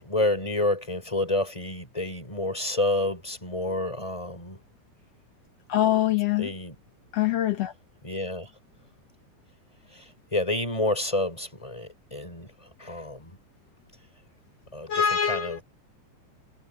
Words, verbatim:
where New York and Philadelphia, they eat more subs, more, um Oh, yeah. they I heard that. yeah. Yeah, they eat more subs, right, and, um, uh, different kind of